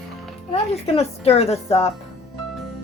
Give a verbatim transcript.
And I'm just going to stir this up.